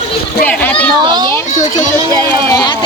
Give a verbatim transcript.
There, ate is there, yeah? True, true, true. Yeah, yeah, yeah.